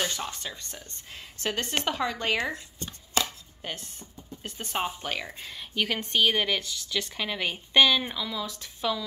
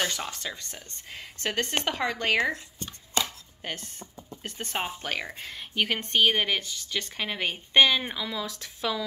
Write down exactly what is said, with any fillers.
other soft surfaces. So this is the hard layer. This is the soft layer. You can see that it's just kind of a thin, almost foam